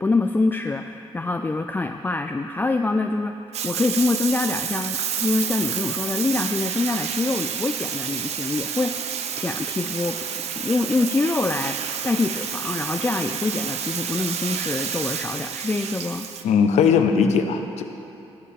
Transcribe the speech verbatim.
不那么松弛，然后比如说抗氧化啊什么。还有一方面就是我可以通过增加点像，因为像你这种说的力量训练，增加点肌肉也会显得年轻，也会显得皮肤用用肌肉来代替脂肪，然后这样也会显得皮肤不那么松弛，皱纹少点，是这意思不？嗯，可以这么理解吧。